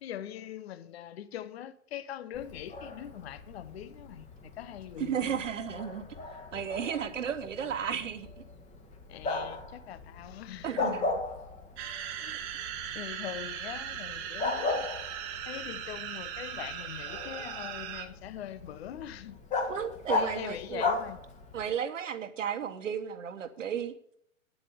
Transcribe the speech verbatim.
Ví dụ như mình, à, đi chung á, cái có một đứa nghỉ, cái đứa còn lại cũng làm biếng đó mày, mày có hay bị vậy hông? Mày nghĩ là cái đứa nghỉ đó là ai? À, chắc là tao á. Thường thường á thì, kiểu, thấy đi chung rồi cái bạn mình nghỉ cái hơi mang sẽ hơi bữa. Thì Hay mày hay mày bị vậy hông mày? mày lấy mấy anh đẹp trai ở phòng gym làm động lực đi.